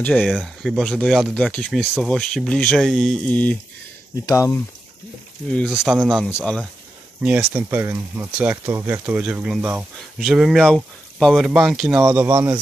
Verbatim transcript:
nadzieję, chyba że dojadę do jakiejś miejscowości bliżej i, i, i tam zostanę na noc, ale nie jestem pewien, no co, jak to, jak to będzie wyglądało. Żebym miał powerbanki naładowane